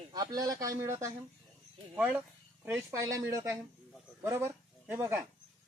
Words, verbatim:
आपल्याला काय मिळत आहे? फळ फ्रेश पाहायला मिळत आहे, बरोबर. हे बघा,